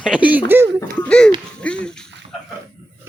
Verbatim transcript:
Hey,